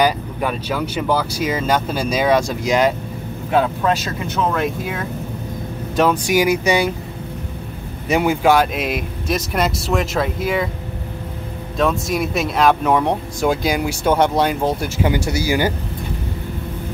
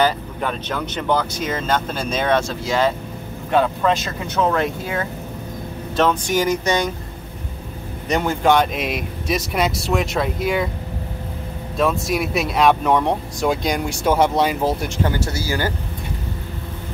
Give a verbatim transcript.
We've got a junction box here, nothing in there as of yet. We've got a pressure control right here. Don't see anything. Then we've got a disconnect switch right here. Don't see anything abnormal. So again, we still have line voltage coming to the unit.